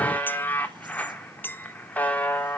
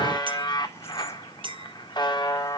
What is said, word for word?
(no speech)